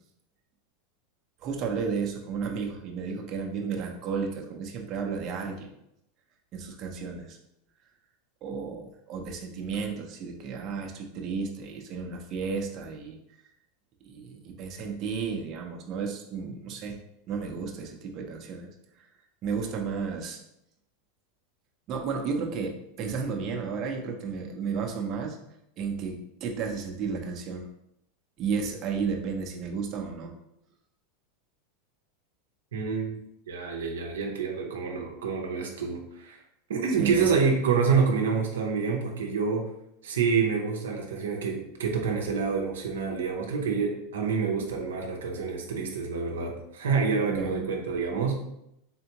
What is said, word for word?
Justo hablé de eso con un amigo y me dijo que eran bien melancólicas, como que siempre habla de alguien en sus canciones. O, o de sentimientos, así de que, ah, estoy triste y estoy en una fiesta y, y, y pensé en ti, digamos, no es, no sé, no me gusta ese tipo de canciones. Me gusta más, no, bueno, yo creo que pensando bien ahora, yo creo que me, me baso más en que qué te hace sentir la canción. Y es ahí depende si me gusta o no. Mm, ya, ya, ya, ya entiendo cómo lo, cómo lo ves tú. Quizás Sí, ahí con razón no combinamos tan bien, porque yo sí me gustan las canciones que, que tocan ese lado emocional, digamos. Creo que a mí me gustan más las canciones tristes, la verdad. Y ahora que me doy ya. cuenta, digamos.